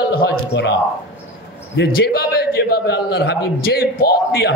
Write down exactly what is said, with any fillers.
হজ করা, যে যেভাবে যেভাবে আল্লাহর হাবিব যে পথ দিয়ে